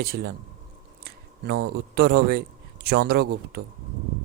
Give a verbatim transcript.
ছিলেন? নো উত্তর হবে চন্দ্রগুপ্ত।